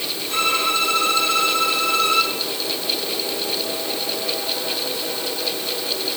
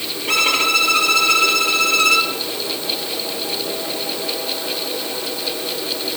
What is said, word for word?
(no speech)